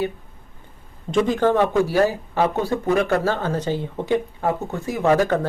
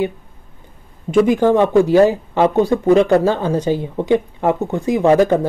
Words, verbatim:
जो भी काम आपको दिया है आपको उसे पूरा करना आना चाहिए। ओके, आपको खुद से वादा करना